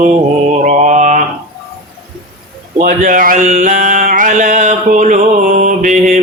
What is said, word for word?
نورا وجعلنا على قلوبهم